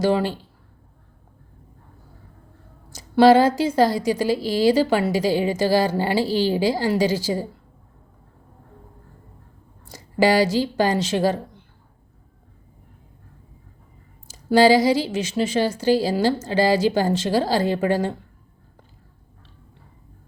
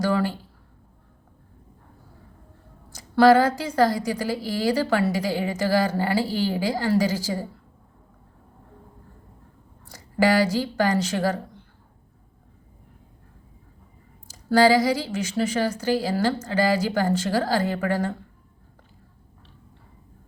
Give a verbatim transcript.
ധോണി. മറാത്തി സാഹിത്യത്തിലെ ഏത് പണ്ഡിത എഴുത്തുകാരനാണ് ഈയിടെ അന്തരിച്ചത്? ഡാജി പാൻഷുകർ. നരഹരി വിഷ്ണുശാസ്ത്രി എന്നും ഡാജി പാൻഷുകർ അറിയപ്പെടുന്നു.